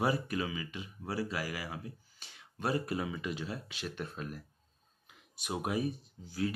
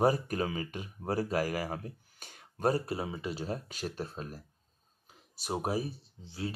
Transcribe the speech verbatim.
वर्ग किलोमीटर, वर्ग आएगा यहाँ पे, वर्ग किलोमीटर जो है क्षेत्रफल है। So guys video